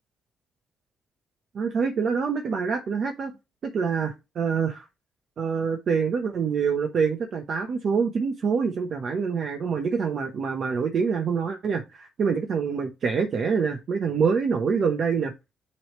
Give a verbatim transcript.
Ờ, thấy tụi nó đó, mấy cái bài rap tụi nó hát đó, tức là ờ, ờ, tiền rất là nhiều, là tiền tức là tám số chín số gì trong tài khoản ngân hàng không, mà những cái thằng mà mà mà nổi tiếng ra không nói nha, nhưng mà những cái thằng mà trẻ trẻ này nè, mấy thằng mới nổi gần đây nè,